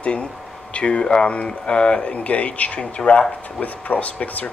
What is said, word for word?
to um, uh, engage, to interact with prospects